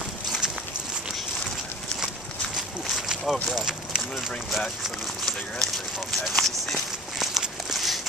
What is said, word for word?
Oh god. I'm gonna bring back some of the cigarettes. They're called Ecstasy.